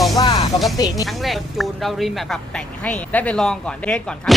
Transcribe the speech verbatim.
บอกว่าปกตินี่ครั้งแรกจูนเรารีแมปปรับแต่งให้ได้ไปลองก่อนได้เทสก่อนครับ